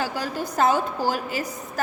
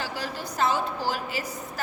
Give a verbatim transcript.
circle to south pole is